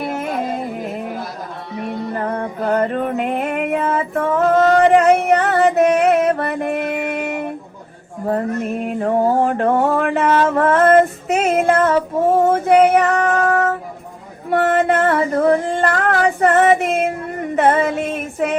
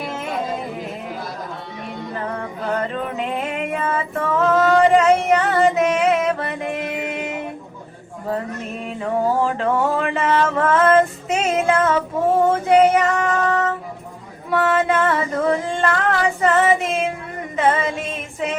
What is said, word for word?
ನಿನ್ನ ಕರುಣೆಯ ತೋರಯ್ಯ ದೇವನೇ, ಬನ್ನಿ ನೋಡೋಣ ವಸ್ತಿಲ ಪೂಜೆಯ, ಮನದುಲ್ಲಾಸದಿಂದಲಿ ಸೇ